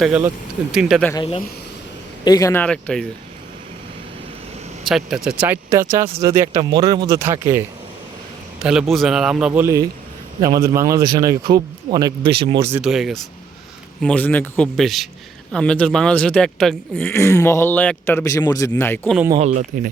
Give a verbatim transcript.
একটা গেল, তিনটা দেখাইলাম, এইখানে আরেকটা, এই যে চারটা চা চারটা চাষ যদি একটা মোড়ের মধ্যে থাকে তাহলে বুঝেন। আর আমরা বলি যে আমাদের বাংলাদেশে নাকি খুব অনেক বেশি মসজিদ হয়ে গেছে, মসজিদ নাকি খুব বেশি। আমাদের বাংলাদেশে তো একটা মহল্লায় একটার বেশি মসজিদ নাই, কোনো মহল্লাতেই নেই।